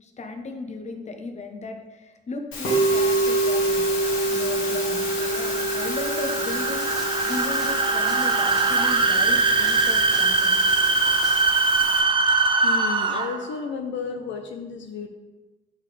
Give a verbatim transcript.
standing during the event that look like drastic damage was uh, a highlight of building during the storm is actually live proof of damage. Hmm, I also remember watching this video